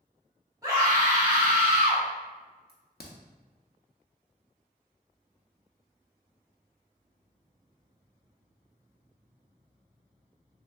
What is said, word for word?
(no speech)